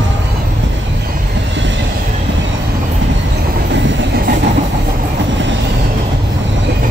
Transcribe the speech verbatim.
(no speech)